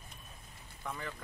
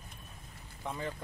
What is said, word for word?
తమ యొక్క